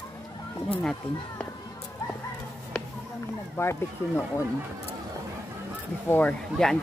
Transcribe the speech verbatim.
Tignan natin. Kami nag-barbecue noon. Before. Diyan